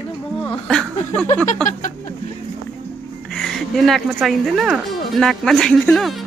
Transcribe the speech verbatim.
यो नाकमा चाहिँदैन नाकमा चाहिँदैन